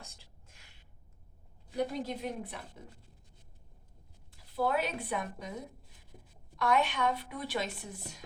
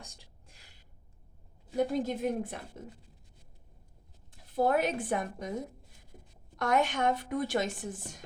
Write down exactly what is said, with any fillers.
Let me give you an example. For example, I have two choices